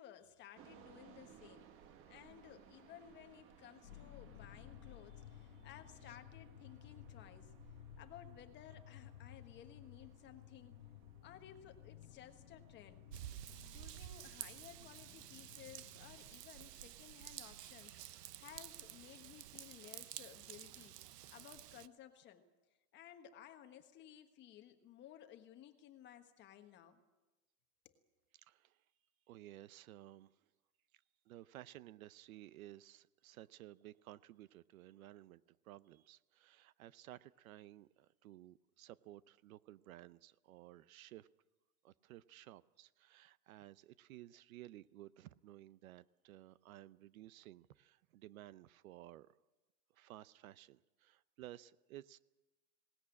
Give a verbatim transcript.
uh, started doing the same. And uh, even when it comes to buying clothes, I have started thinking twice about whether I really need something or if it's just a trend. Choosing higher quality pieces or even second hand options has made me feel less uh, guilty about consumption. And I honestly feel more unique in my style now. Oh, yes. Um, the fashion industry is such a big contributor to environmental problems. I've started trying uh, to support local brands or shift or thrift shops, as it feels really good knowing that uh, I am reducing demand for fast fashion. Plus, it's